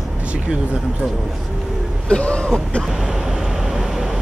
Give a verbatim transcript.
Teşekkür ederiz efendim. Sağ olun.